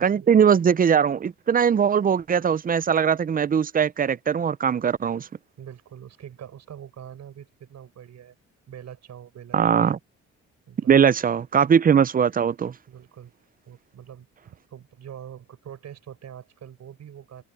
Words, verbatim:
Continuous देखे जा रहा हूँ, इतना इन्वॉल्व हो गया था उसमें, ऐसा लग रहा था कि मैं भी उसका एक कैरेक्टर हूँ और काम कर रहा हूँ उसमें। बिल्कुल, उसके गा, उसका वो गाना भी तो कितना बढ़िया है, बेला चाओ बेला हाँ, चाओ। बेला चाओ काफी फेमस हुआ था वो तो। बिल्कुल, मतलब तो जो प्रोटेस्ट होते हैं आजकल वो भी वो गाना